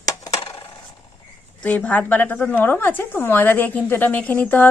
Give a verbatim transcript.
তো এই ভাত বাড়াটা তো নরম আছে, তো ময়দা দিয়ে কিন্তু এটা মেখে নিতে হবে।